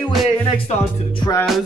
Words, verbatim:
Anyway, next on to the trousers.